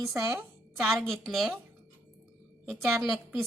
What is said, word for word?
Piece आहे, चार घेतले. हे चार लेग पीस